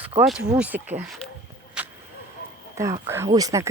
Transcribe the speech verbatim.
Скать вусики. Так, ось